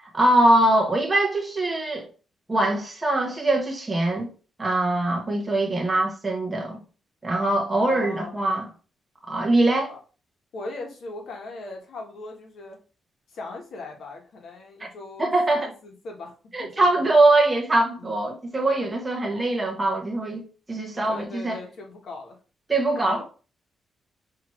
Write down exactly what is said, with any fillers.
啊，我一般就是晚上睡觉之前啊，会做一点拉伸的，然后偶尔的哦，话啊，你嘞？我也是，我感觉也差不多，就是想起来吧，可能一周三四次吧，这种。差不多也差不多。其实我有的时候很累了的话，我就会就是稍微就是对对对，就不搞了。对不搞